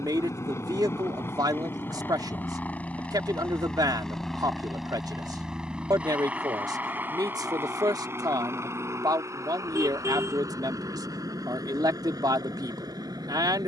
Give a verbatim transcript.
made it the vehicle of violent expressions and kept it under the ban of popular prejudice. Ordinary Chorus meets for the first time about one year after its members are elected by the people, and